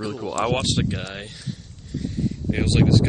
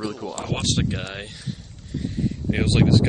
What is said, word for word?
Really cool. I watched a guy, it was like this guy